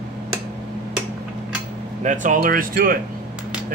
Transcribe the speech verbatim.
That's all there is to it.